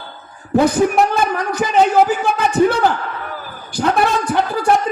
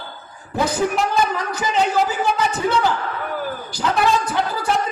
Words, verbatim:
পশ্চিমবাংলার মানুষের এই অভিজ্ঞতা ছিল না। সাধারণ ছাত্রছাত্রী